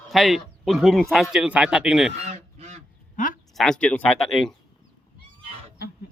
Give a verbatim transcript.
ใช่อุณหภูมิสามสิบเจ็ดองศาตัดเองเลยฮะสามสิบเจ็ดองศาตัดเอง